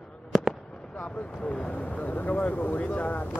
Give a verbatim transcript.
આપણે